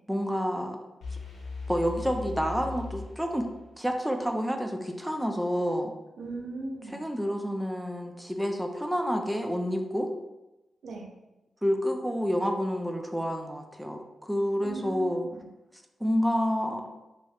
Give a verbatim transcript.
뭔가 뭐 여기저기 나가는 것도 쪼금 지하철을 타고 해야 돼서 귀찮아서 음. 최근 들어서는 집에서 편안하게 옷 입고 네. 불 끄고 영화 보는 거를 좋아하는 것 같아요. 그래서 음. 뭔가